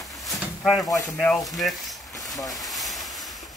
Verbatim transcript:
kind of like a Mel's mix, but